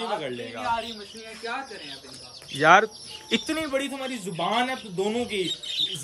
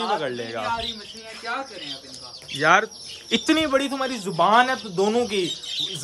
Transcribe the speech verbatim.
कर लेगा क्या करें अब इनका यार, इतनी बड़ी तुम्हारी जुबान है तो दोनों की